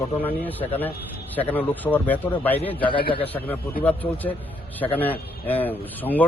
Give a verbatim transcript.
ঘটনা নিয়ে সেখানে সেখানে লোকসভার ভেতরে বাইরে জায়গায় জায়গায় সেখানে প্রতিবাদ চলছে, সেখানে সংগঠন